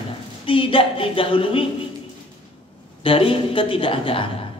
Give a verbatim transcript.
tidak didahului dari ketidakadaan.